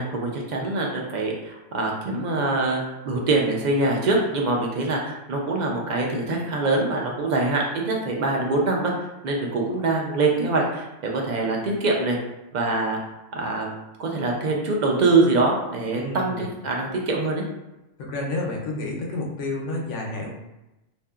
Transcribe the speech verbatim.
của mình chắc chắn là cần phải, à, kiếm, a, đủ tiền để xây nhà trước, nhưng mà mình thấy là nó cũng là một cái thử thách khá lớn và nó cũng dài hạn, ít nhất phải ba đến bốn năm đó. Nên mình cũng đang lên kế hoạch để có thể là tiết kiệm này và, à, có thể là thêm chút đầu tư gì đó để tăng cái khả năng tiết kiệm hơn ấy. Thực ra nếu mà bạn cứ nghĩ tới cái mục tiêu nó dài hạn